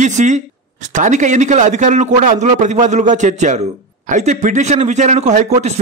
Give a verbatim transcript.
EC స్థానిక ఎన్నికల అధికారులను కూడా అందులో ప్రతివాదులుగా చేర్చారు. అయితే పిటిషన్ విచారణకు హైకోర్టు